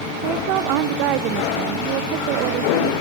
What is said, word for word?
Welcome and guidance.